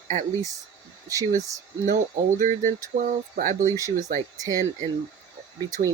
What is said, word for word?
at least she was no older than twelve, but I believe she was like ten and between